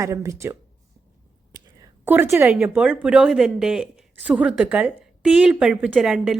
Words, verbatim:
ആരംഭിച്ചു. കുറച്ചു കഴിഞ്ഞപ്പോൾ പുരോഹിതൻ്റെ സുഹൃത്തുക്കൾ തീയിൽ പഴുപ്പിച്ച രണ്ട്